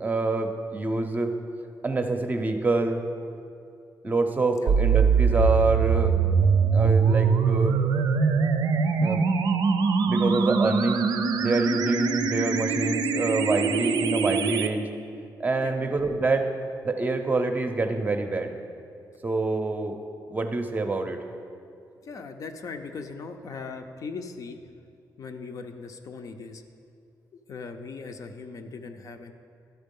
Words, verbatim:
uh, use unnecessary vehicle. Lots of industries are uh, uh, like uh, um, because of the earning, they are using their machines uh, widely in a widely range, and because of that the air quality is getting very bad. So what do you say about it? Yeah, that's right. Because you know, uh, previously, when we were in the Stone Ages, uh, we as a human didn't have it.